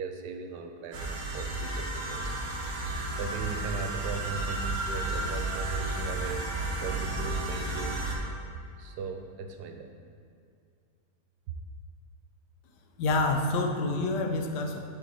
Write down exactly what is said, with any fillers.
we are saving our planet for future generations. Social media platforms influence about making away what to do, thank you. So let's find out. Yeah, so true. You have discussed